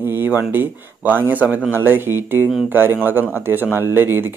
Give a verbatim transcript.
ഈ വണ്ടി വാങ്ങിയ സമയത്ത് നല്ല ഹീറ്റിങ് കാര്യങ്ങളൊക്കെ അത്യാവശ്യം നല്ല രീതിക്ക്